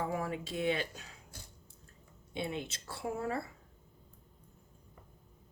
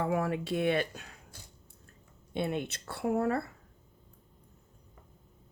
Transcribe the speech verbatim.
I want to get in each corner.